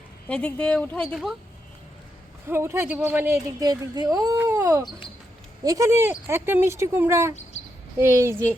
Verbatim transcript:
এদিক দিয়ে উঠাই দিব, উঠাই দিব মানে এদিক দিয়ে এদিক দিয়ে। ও এখানে একটা মিষ্টি কুমড়া, এই যে